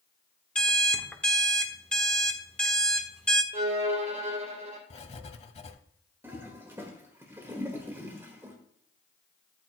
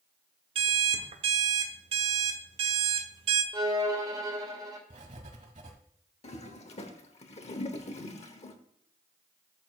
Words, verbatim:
(no speech)